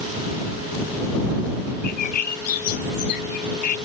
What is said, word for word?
(no speech)